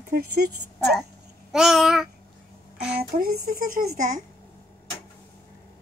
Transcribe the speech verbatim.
Pulsuz. Pulsuz, pulsuz, pulsuz,